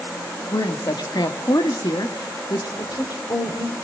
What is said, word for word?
We're in such cramped quarters here. There's such old